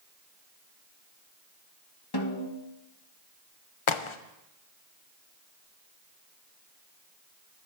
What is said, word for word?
(no speech)